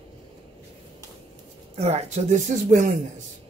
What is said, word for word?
All right, so this is willingness.